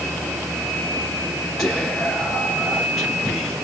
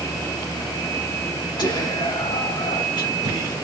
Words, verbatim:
Dare to be